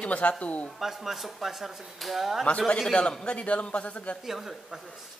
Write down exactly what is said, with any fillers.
cuma satu. Pas masuk pasar Segar. Masuk aja kiri. Ke dalam. Enggak di dalam pasar Segar. Iya, masuk. Pasar